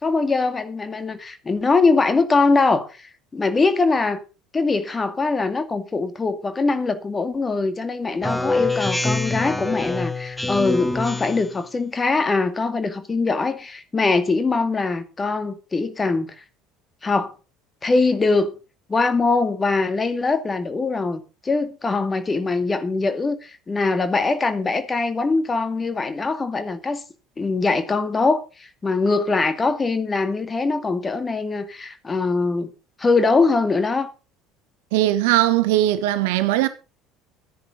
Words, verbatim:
có bao giờ mẹ mẹ mẹ, mẹ nói như vậy với con đâu. Mẹ biết cái là cái việc học á, là nó còn phụ thuộc vào cái năng lực của mỗi người, cho nên mẹ đâu có yêu cầu con gái của mẹ là ừ con phải được học sinh khá, à con phải được học sinh giỏi. Mẹ chỉ mong là con chỉ cần học thi được qua môn và lên lớp là đủ rồi. Chứ còn mà chuyện mà giận dữ nào là bẻ cành bẻ cây quánh con như vậy, đó không phải là cách dạy con tốt, mà ngược lại có khi làm như thế nó còn trở nên uh, hư đốn hơn nữa đó. Thiệt không? Thiệt là mẹ mỗi lần